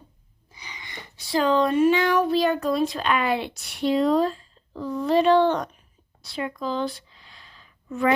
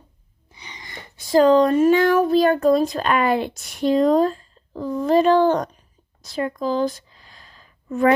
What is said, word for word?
So now we are going to add two little circles right